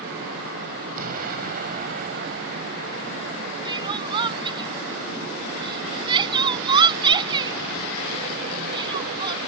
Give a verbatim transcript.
(no speech)